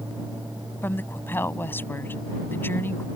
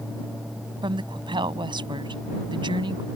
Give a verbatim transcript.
From the Qu'Appelle westward, the journey